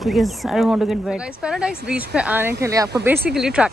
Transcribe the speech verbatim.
because I don't want to get wet. So guys, Paradise Beach पे आने के लिए आपको basically ट्रैक